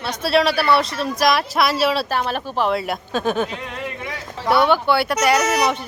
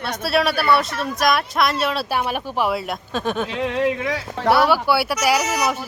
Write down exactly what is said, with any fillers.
मस्त जेवण होतं मावशी, तुमचा छान जेवण होतं, आम्हाला खूप आवडलं. तो बघ कोयता तयार आहे मावशी.